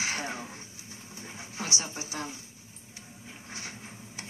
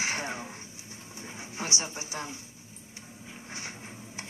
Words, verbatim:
Hell. What's up with them?